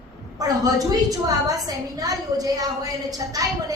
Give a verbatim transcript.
પણ હજુય જો આવા સેમિનાર યોજાયા હોય અને છતાંય મને